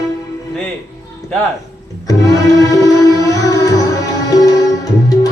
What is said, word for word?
three, start.